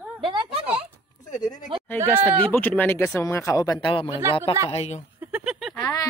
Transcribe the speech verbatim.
Hey guys, naglibog jud man guys sa mga kauban tawa, mga gwapa kaayo.